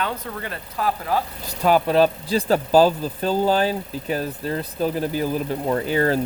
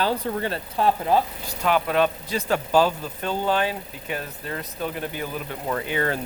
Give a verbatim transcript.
So we're going to top it up. Just top it up just above the fill line because there's still going to be a little bit more air in